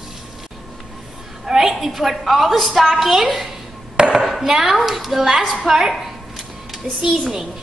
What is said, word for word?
All right, we put all the stock in. Now, the last part, the seasoning.